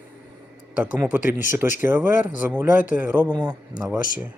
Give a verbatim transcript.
Так, кому потрібні щиточки АВР, замовляйте, робимо на ваші